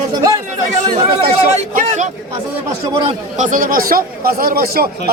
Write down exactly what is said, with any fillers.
পাঁচ হাজার পাঁচশো পাঁচ হাজার পাঁচশো পাঁচ হাজার পাঁচশো